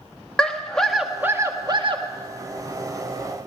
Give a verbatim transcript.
(no speech)